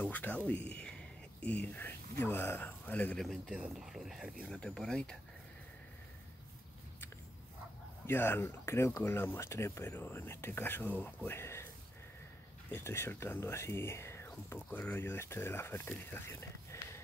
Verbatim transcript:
ha gustado y, y lleva alegremente dando flores aquí una temporadita. Ya creo que os la mostré, pero en este caso pues estoy soltando así un poco el rollo este de las fertilizaciones.